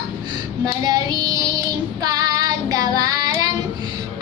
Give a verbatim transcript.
Madawing paggawaran